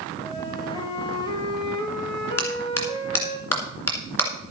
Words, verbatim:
(no speech)